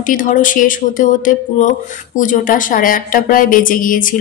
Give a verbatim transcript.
ধরো শেষ হতে হতে পুরো পুজোটা সাড়ে আটটা প্রায় বেজে গিয়েছিল।